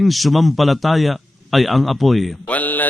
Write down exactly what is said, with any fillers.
sumampalataya ay ang apoy.